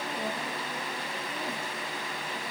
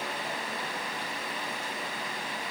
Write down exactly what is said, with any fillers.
(no speech)